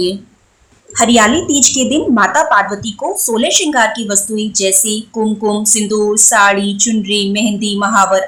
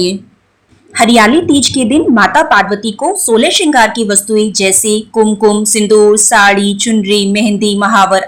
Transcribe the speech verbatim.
हरियाली तीज के दिन माता पार्वती को सोलह श्रृंगार की वस्तुएं जैसे कुमकुम, सिंदूर, साड़ी, चुनरी, मेहंदी, महावर